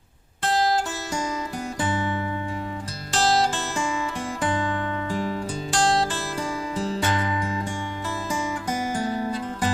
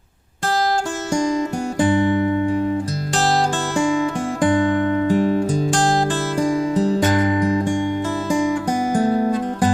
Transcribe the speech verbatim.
(no speech)